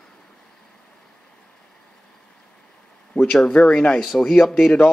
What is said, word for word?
which are very nice. So he updated all